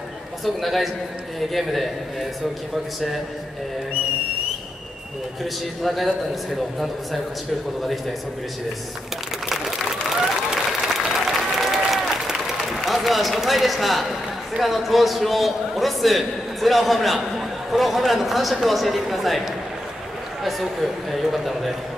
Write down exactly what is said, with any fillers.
すごく長い、えー、ゲームで、えー、すごく緊迫して、えーえー、苦しい戦いだったんですけど、なんとか最後勝ち切ることができてすごく嬉しいです。まずは初回でした。菅野投手を下ろすツーランホームラン、このホームランの感触を教えてください。はい、すごく良、えー、かったので